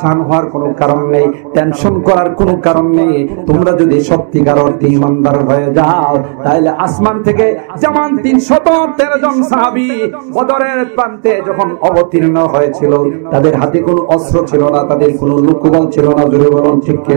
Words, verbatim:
স্থান হওয়ার কোনো কারণ নেই, টেনশন করার কোনো কারণ নেই। তোমরা যদি সত্যিকার অর্থে ঈমানদার হয়ে যাও তাহলে আসমান থেকে যেমন তিনশত তেরো জন সাহাবী বদরের প্রান্তে যখন অবতীর্ণ হয়েছিল, তাদের হাতে কোনো অস্ত্র ছিল না, তাদের কোনো লোকবল ছিল না, জোরে বলুন ঠিক।